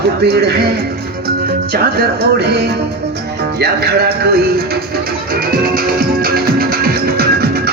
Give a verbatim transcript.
पेड़ है चादर ओढ़े या खड़ा कोई